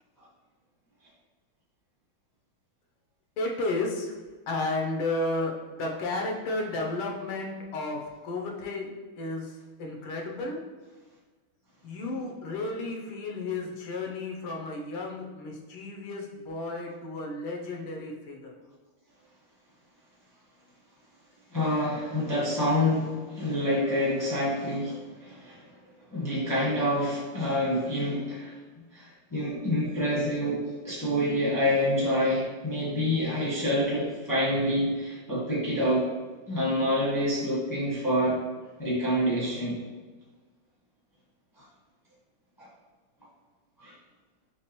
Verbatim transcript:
It is, and uh, the character development of Kovate is incredible. You really feel his journey from a young, mischievous boy to a legendary figure. Uh, that sound like exactly the kind of uh, im- im- impressive story I enjoy. Maybe I should finally uh, pick it up. I'm always looking for recommendation.